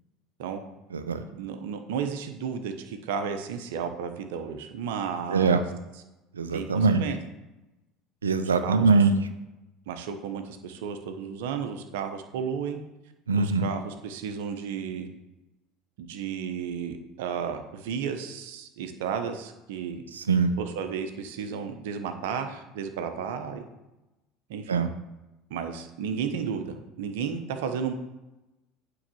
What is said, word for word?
Então, Verdade. não não não existe dúvida de que carro é essencial para a vida hoje, É, mas tem exatamente. consequência. Os carros Exatamente. machucam muitas pessoas todos os anos, os carros poluem, os Uhum. carros precisam de de, hã, vias e estradas que, por Sim. sua vez, precisam desmatar, desbravar, enfim. É. Mas ninguém tem dúvida, ninguém está fazendo